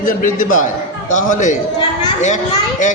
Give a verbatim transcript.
বৃদ্ধি পায় তাহলে এক